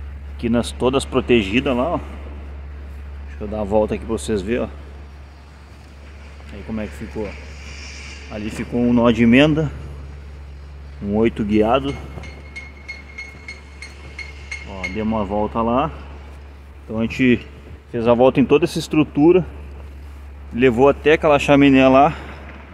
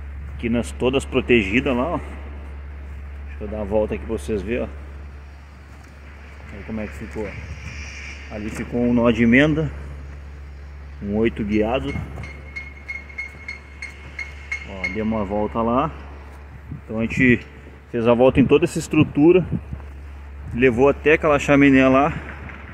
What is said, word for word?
Quinas todas protegidas lá, ó. Deixa eu dar a volta aqui pra vocês verem, ó. Aí como é que ficou, ó. Ali ficou um nó de emenda, um oito guiado. Ó, deu uma volta lá. Então a gente fez a volta em toda essa estrutura, levou até aquela chaminé lá.